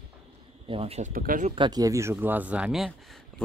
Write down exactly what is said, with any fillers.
Я вам сейчас покажу, как я вижу глазами.